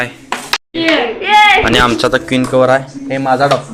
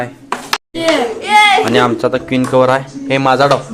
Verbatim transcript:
आणि आमचा तर क्वीन कवर आहे. हे माझा डॉग